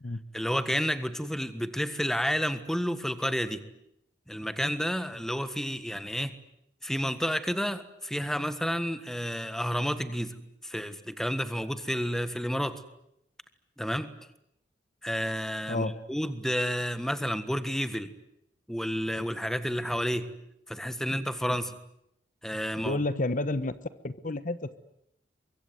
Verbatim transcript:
مم. اللي هو كأنك بتشوف ال... بتلف العالم كله في القرية دي. المكان ده اللي هو فيه يعني ايه، في منطقة كده فيها مثلا آه، أهرامات الجيزة، في... في الكلام ده في موجود في ال... في الإمارات. تمام. آه، اه. موجود آه، مثلا برج ايفل وال... والحاجات اللي حواليه، فتحس ان انت في فرنسا. آه، بيقول موجود. لك يعني بدل ما تسافر كل حته